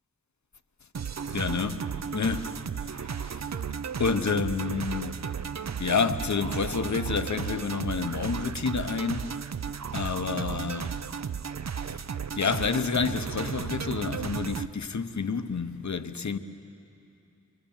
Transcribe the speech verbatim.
Ja, ne? Ne? Und ähm, ja, zu dem Kreuzworträtsel, da fällt mir noch meine Morgenroutine ein. Aber ja, vielleicht ist es gar nicht das Kreuzworträtsel, sondern einfach nur die, die fünf Minuten oder die zehn